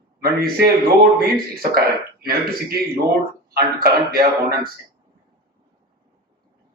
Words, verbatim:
When we say load means it's a current. In electricity, load and current, they are one and same.